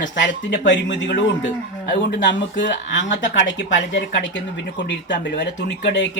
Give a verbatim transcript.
സ്ഥലത്തിന്റെ പരിമിതികളും ഉണ്ട്. അതുകൊണ്ട് നമുക്ക് അങ്ങനത്തെ കടയ്ക്ക് പലചരക്ക് കടയ്ക്കൊന്നും പിന്നെ കൊണ്ടിരുത്താൻ പറ്റില്ല. വല്ല തുണിക്കടയൊക്കെ